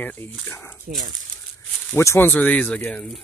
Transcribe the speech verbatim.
Can't eat. Can't. Which ones are these again?